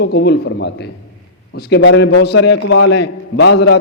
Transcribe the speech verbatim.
कबूल फरमाते हैं। उसके बारे में बहुत सारे अक़वाल हैं। बाज़